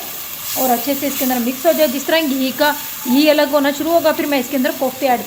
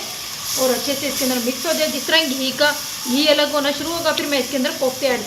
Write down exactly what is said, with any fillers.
और अच्छे से इसके अंदर मिक्स हो जाए। जिस तरह घी का घी अलग होना शुरू होगा फिर मैं इसके अंदर कोफ्ते ऐड